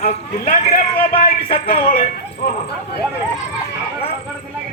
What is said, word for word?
गिल्ला गिरा बाइक सत्ता वाले